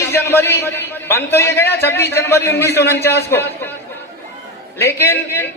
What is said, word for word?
जनवरी बंद तो ये गया छब्बीस जनवरी उन्नीस सौ उनचास को, लेकिन